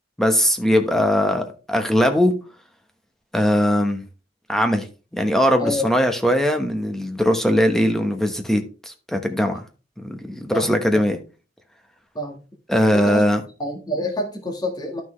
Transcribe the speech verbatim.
بس بيبقى اغلبه آم، عملي، يعني اقرب اه. للصنايع شويه من الدراسه اللي هي الايه اليونيفرسيتيت بتاعت الجامعه، الدراسه فاهم فاهم الاكاديميه. فاهم. انت خدت آه، انت ايه خدت كورسات ايه؟